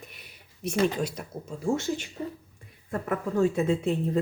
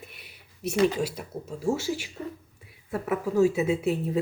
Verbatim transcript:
Візьміть ось таку подушечку, запропонуйте дитині